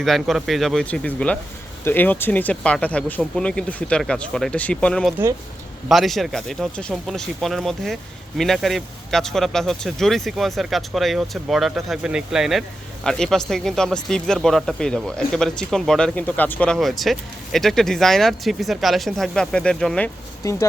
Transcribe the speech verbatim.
Design করা পেয়ে যাবো এই থ্রি পিসগুলো। তো এই হচ্ছে নিচের পাটা থাকবে সম্পূর্ণ কিন্তু সুতার কাজ করা, এটা শিপনের মধ্যে বারিশের কাজ, এটা হচ্ছে সম্পূর্ণ শিপনের মধ্যে মিনাকারি কাজ করা প্লাস হচ্ছে জরি সিকোয়েন্সের কাজ করা। এই হচ্ছে বর্ডারটা থাকবে নেকলাইনের, আর এই পাশ থেকে কিন্তু আমরা স্লিভসের বর্ডারটা পেয়ে যাবো, একেবারে চিকন বর্ডারে কিন্তু কাজ করা হয়েছে। এটা একটা ডিজাইনার থ্রি পিসের কালেকশন থাকবে আপনাদের জন্য। তিনটা